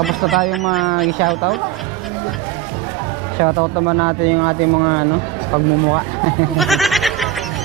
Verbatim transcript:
Tapos na tayong mag-shoutout. Shoutout naman natin yung ating mga ano, pagmumuka.